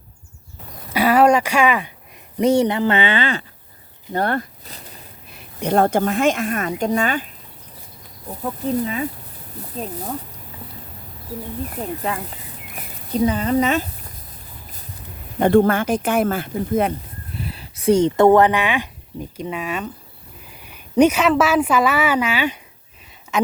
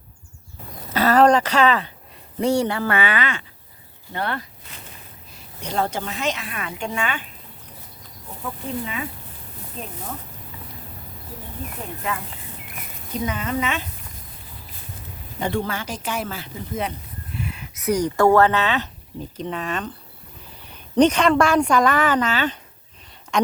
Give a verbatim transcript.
เอาละค่ะนี่นะม้าเนาะเดี๋ยวเราจะมาให้อาหารกันนะโอ้เขากินนะกินเก่งเนาะกินอันนี้เก่งจังกินน้ำนะเราดูม้าใกล้ๆมาเพื่อนๆสี่ตัวนะนี่กินน้ำนี่ข้างบ้านซาร่านะ